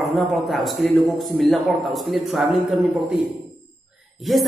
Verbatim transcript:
पढ़ना पड़ता है, उसके लिए लोगों से मिलना पड़ता है, उसके लिए ट्रैवलिंग करनी पड़ती है। ये